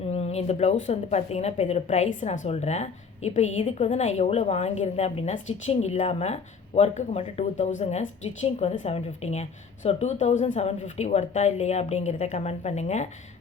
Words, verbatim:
இந்த ப்ளவுஸ் வந்து பார்த்திங்கன்னா இப்போ இதோட ப்ரைஸ் நான் சொல்கிறேன். இப்போ இதுக்கு வந்து நான் எவ்வளோ வாங்கியிருந்தேன் அப்படின்னா ஸ்டிச்சிங் இல்லாமல் ஒர்க்குக்கு மட்டும் டூ தௌசண்ட்ங்க, ஸ்டிச்சிங்க்கு வந்து seven ஃபிஃப்டிங்க. So two thousand seven fifty ஒர்த்தா இல்லையா அப்படிங்கிறத கமெண்ட் பண்ணுங்கள்.